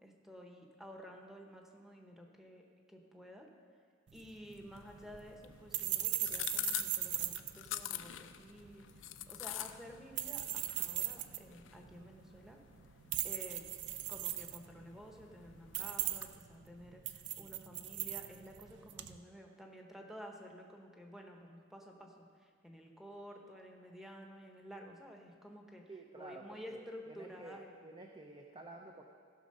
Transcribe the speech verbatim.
estoy ahorrando el máximo dinero que, que pueda. Y más allá de eso, pues sí me gustaría como que colocar una especie de negocio aquí, o sea, hacer mi vida hasta ahora eh, aquí en Venezuela, eh, como que montar un negocio, tener una casa, quizás tener una familia, es la cosa como yo me veo. También trato de hacerlo como que, bueno, vamos paso a paso, en el corto, en el mediano y en el largo, ¿sabes? Es como que Sí, voy claro, muy porque tienes que, estructurada. tienes que ir escalando.